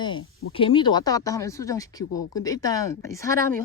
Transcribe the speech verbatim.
뭐 개미도 왔다 갔다 하면 수정시키고. 근데 일단 사람이